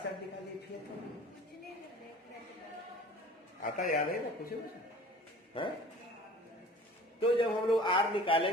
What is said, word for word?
निकाली फिर आता याद है ना, पूछे मुझे। तो जब हम लोग आर निकालेंगे